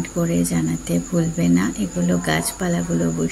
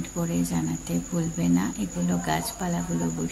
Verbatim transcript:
করে জানাতে ভুলবে না। এগুলো গাছপালাগুলো